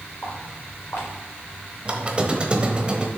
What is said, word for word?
(no speech)